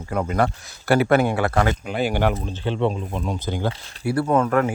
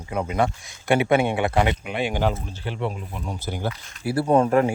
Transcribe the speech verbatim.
அப்படின்னா கண்டிப்பாக நீங்கள் எங்களை கான்டாக்ட் பண்ணலாம். எங்களால் முடிஞ்ச ஹெல்ப் உங்களுக்கு பண்ணுவோம். சரிங்களா? இது போன்ற